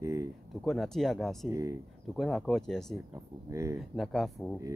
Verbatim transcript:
eh tukona tia gasi eh tukona koche si kafu eh na kafu